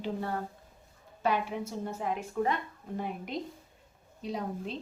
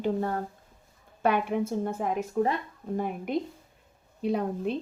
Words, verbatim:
ఉన్న ప్యాటర్న్స్ ఉన్న శారీస్ కూడా ఉన్నాయండి. ఇలా ఉంది.